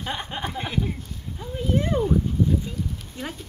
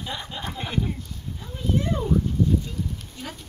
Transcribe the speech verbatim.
How are you? You like the